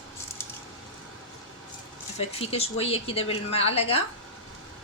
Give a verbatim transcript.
افكفكه شويه كده بالمعلقه